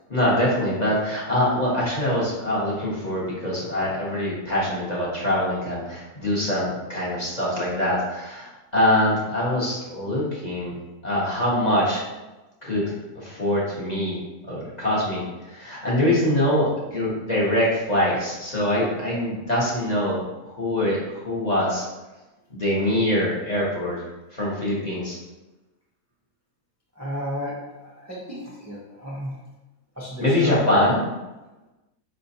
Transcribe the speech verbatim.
No, definitely, Beth. Uh, well, actually, I was uh, looking for because I, I'm really passionate about traveling and do some kind of stuff like that. And I was looking uh, how much could afford me or cost me, and there is no dir- direct flights, so I I doesn't know who it- who was the near airport from Philippines. Uh, I think um, as the Maybe flight, Japan.